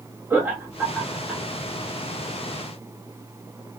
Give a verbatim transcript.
(no speech)